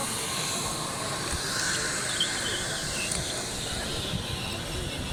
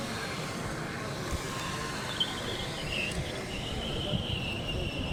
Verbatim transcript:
(no speech)